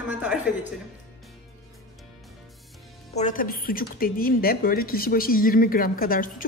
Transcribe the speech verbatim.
Hemen tarife geçelim. Bu arada tabii sucuk dediğimde böyle kişi başı yirmi gram kadar sucuk.